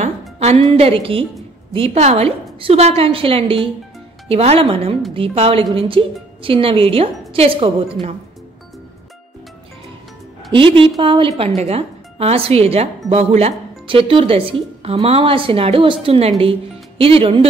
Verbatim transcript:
అందరికీ దీపావళి శుభాకాంక్షలండి. ఇవాళ మనం దీపావళి గురించి చిన్న వీడియో చేసుకోబోతున్నాం. ఈ దీపావళి పండగ ఆశ్వయుజ బహుళ చతుర్దశి అమావాస్య నాడు వస్తుందండి. ఇది రెండు